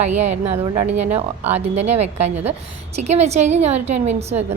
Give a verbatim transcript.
Fry ആയിരുന്നു, അതുകൊണ്ടാണ് ഞാൻ ആദ്യം തന്നെ വെക്കാഞ്ഞത്. ചിക്കൻ വെച്ച് കഴിഞ്ഞാൽ ഞാൻ ഒരു ടെൻ മിനിറ്റ്സ് വെക്കുന്നത്